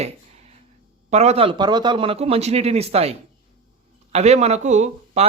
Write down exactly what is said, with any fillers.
పర్వతాలు పర్వతాలు మనకు మంచినీటిని ఇస్తాయి. అవే మనకు